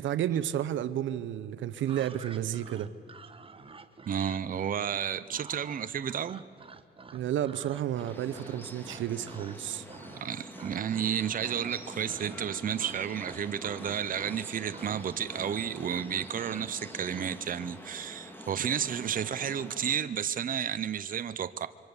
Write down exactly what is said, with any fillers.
عجبني بصراحة الألبوم اللي كان فيه اللعب في المزيكا ده. اه هو شفت الالبوم الاخير بتاعه؟ لا بصراحة ما بقالي فترة ما سمعتش ليجاسي خالص. يعني مش عايز اقول لك كويس ان انت ما سمعتش الالبوم الاخير بتاعه ده. الاغاني فيه رتمها بطيء قوي وبيكرر نفس الكلمات يعني. هو في ناس شايفاه حلو كتير، بس انا يعني مش زي ما اتوقع.